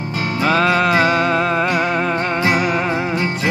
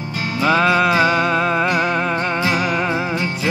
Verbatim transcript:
(no speech)